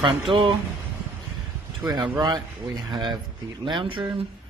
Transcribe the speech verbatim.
Front door. To our right we have the lounge room.